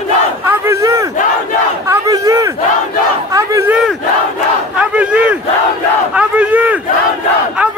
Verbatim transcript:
A P J! A P J! A P J! A P J! A P J!